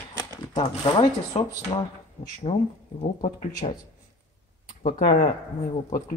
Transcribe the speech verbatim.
Итак, давайте, собственно, начнем его подключать. Пока мы его подключаем,